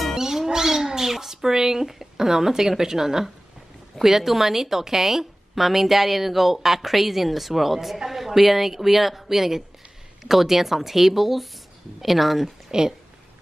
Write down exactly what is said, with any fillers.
Spring. Oh, no, I'm not taking a picture, no, no. Cuida tu manito, okay? Mommy and Daddy are gonna go act crazy in this world. We're gonna, we're gonna, we're gonna get, go dance on tables and on it.